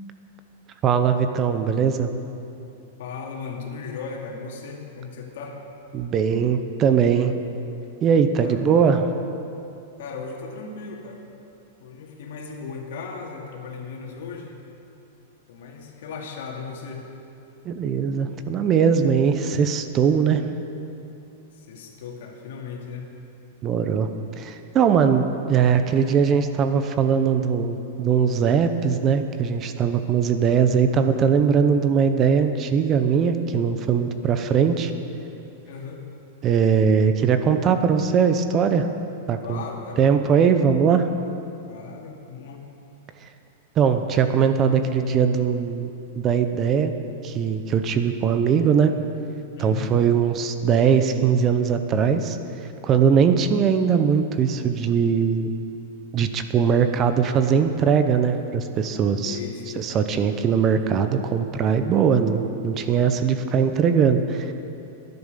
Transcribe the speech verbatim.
Fala, Vitão, beleza? Fala, mano, tudo jóia, cara. E você? Como que você tá? Bem também. E aí, tá de boa? Cara, hoje eu tô tranquilo, cara. Hoje eu fiquei mais de boa em casa, trabalhei menos hoje. Tô mais relaxado. E você? Beleza, tô na mesma, hein? Sextou, né? Sextou, cara, finalmente, né? Morou. Não, mano, é, aquele dia a gente tava falando do, de uns apps, né? Que a gente tava com umas ideias aí, tava até lembrando de uma ideia antiga minha, que não foi muito pra frente. Aham. É, queria contar pra você a história. Tá com Claro, cara. tempo aí? Vamos lá? Claro, vamos lá. Então, tinha comentado aquele dia do, da ideia que, que eu tive com um amigo, né? Então foi uns dez, quinze anos atrás, quando nem tinha ainda muito isso de, de tipo, o mercado fazer entrega, né, para as pessoas. Sim, Você sim. só tinha que ir no mercado comprar e boa, não, não tinha essa de ficar entregando.